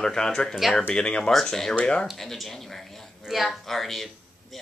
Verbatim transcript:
Under contract in yeah. the beginning of March, and here we are. End of January, yeah. We yeah. were already